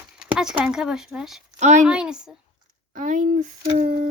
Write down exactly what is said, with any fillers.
Aç kanka boş ver. Aynı. Aynısı. Aynısı.